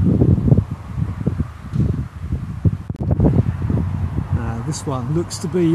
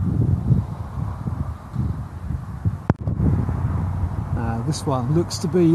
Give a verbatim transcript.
Uh, this one looks to be